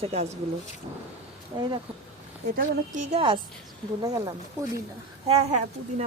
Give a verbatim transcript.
গাছগুলো এই দেখো, এটা যেন কি গাছ ভুলে গেলাম, পুদিনা। হ্যাঁ হ্যাঁ পুদিনা।